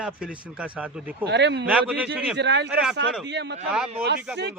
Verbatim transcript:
आप फिलिस्तीन का साथ तो देखो। अरे मोदी जी इजराइल का साथ दिए, मतलब अस्सी